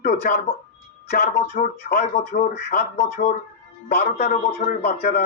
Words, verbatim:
তো চার চার বছর ছয় বছর সাত বছর বারো তেরো বছরের বাচ্চারা